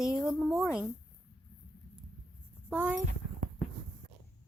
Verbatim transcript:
See you in the morning. Bye.